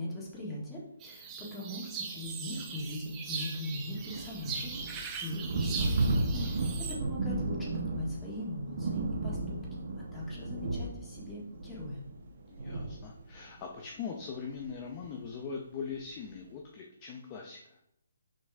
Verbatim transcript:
восприятие, потому что через них мы видим внутренних персонажей и их мысли. Это помогает лучше понимать свои эмоции и поступки, а также замечать в себе героя. Ясно. А почему вот современные романы вызывают более сильный отклик, чем классика?